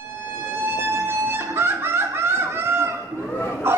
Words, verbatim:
(no speech)